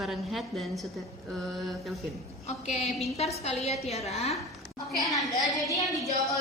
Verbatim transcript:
Fahrenheit dan uh, Kelvin. Oke, pintar sekali ya Tiara. Oke Ananda, jadi yang dijawab